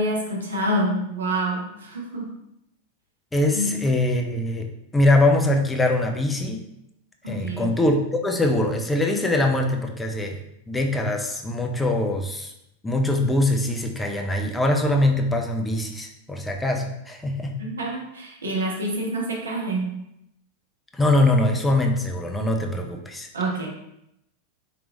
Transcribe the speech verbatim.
había escuchado. Wow. Es, eh, mira, vamos a alquilar una bici Ok. eh, con tour, todo es seguro. Se le dice de la muerte porque hace décadas muchos, muchos buses sí se caían ahí. Ahora solamente pasan bicis, por si acaso. Y las bicis no se caen. No, no, no, no, es sumamente seguro, no, no te preocupes. Ok.